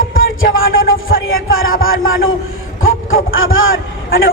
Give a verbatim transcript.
જવાનોનો ફરી એકવાર આભાર માનું. ખૂબ ખૂબ આભાર. અને